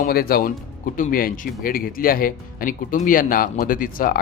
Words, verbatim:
मध्ये जाऊन कुटुंबियांची भेट घेतली आहे आणि कुटुंबियांना मदतीचा